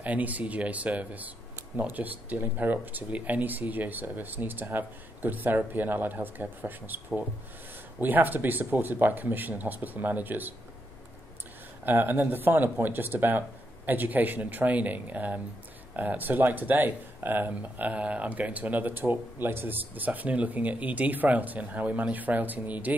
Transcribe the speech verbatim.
any C G A service, not just dealing perioperatively, any C G A service needs to have good therapy and allied healthcare professional support. We have to be supported by commission and hospital managers. Uh, and then the final point, just about education and training. Um, uh, so like today, um, uh, I'm going to another talk later this, this afternoon looking at E D frailty and how we manage frailty in the E D.